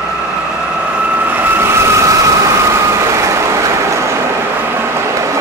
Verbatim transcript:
(no speech)